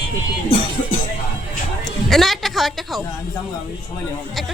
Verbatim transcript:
না একটা খাও একটা খাও একটা